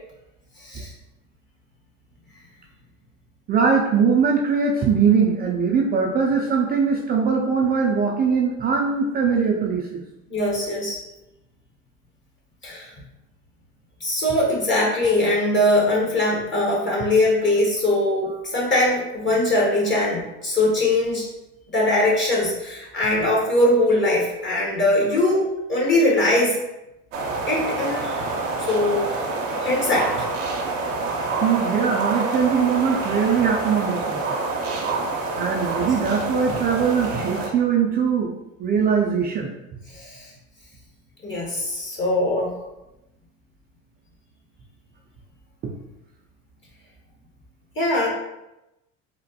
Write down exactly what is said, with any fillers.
Right, movement creates meaning, and maybe purpose is something we stumble upon while walking in unfamiliar places. So exactly, and the unfamiliar uh, familiar place. So sometimes one journey can so change the directions and of your whole life, and uh, you only realize it in so hindsight. Hmm, yeah, life-changing moments rarely happen on the spot. And maybe that's why travel takes you into realization. Yes. So yeah,